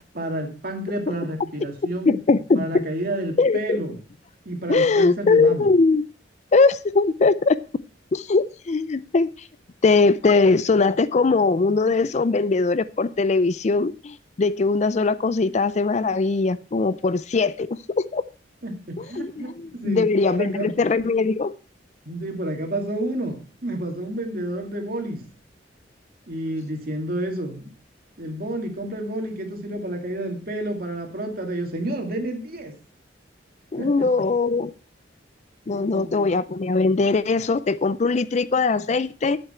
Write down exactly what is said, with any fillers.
para el páncreas, para la respiración, para la caída del pelo y para el cáncer de mama. Te, te sonaste como uno de esos vendedores por televisión de que una sola cosita hace maravillas, como por siete. Sí. Deberían vender este remedio. Sí, por acá pasó uno, me pasó un vendedor de bolis y diciendo eso, el boli, compra el boli que esto sirve para la caída del pelo, para la próstata. Y yo, señor, vende diez. No, no, no te voy a poner a vender eso, te compro un litrico de aceite